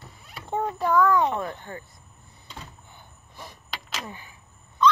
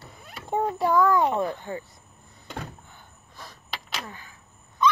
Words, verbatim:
He'll die. Oh, it hurts.